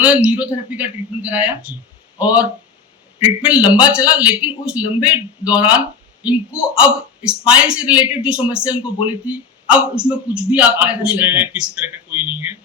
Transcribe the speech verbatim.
Neurotherapy का treatment कराया और ट्रीटमेंट लंबा चला, लेकिन उस लंबे दौरान इनको अब स्पाइन से रिलेटेड जो समस्या उनको बोली थी, अब उसमें कुछ भी आपको ऐसा नहीं लगता है, किसी तरह का कोई नहीं है।